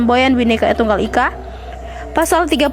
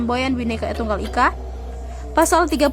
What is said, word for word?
Flamboyan Bhinneka Tunggal Ika. Pasal tiga